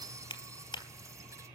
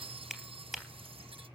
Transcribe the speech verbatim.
(no speech)